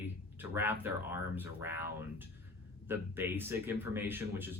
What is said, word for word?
to wrap their arms around the basic information, which is